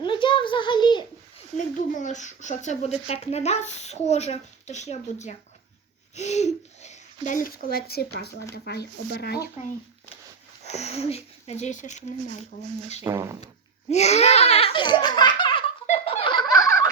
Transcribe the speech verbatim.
Ну, я взагалі не думала, що це буде так на нас схоже, тож я будь-як. Далі з колекції пазла давай, обирай. Окей. Надіюся, що не найголовніше.